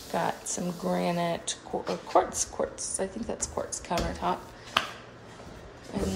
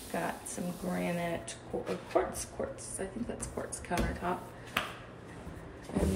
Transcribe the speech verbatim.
Got some granite or quartz, quartz. I think that's quartz countertop.